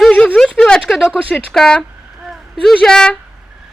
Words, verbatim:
Zuziu, wrzuć piłeczkę do koszyczka. Zuzia!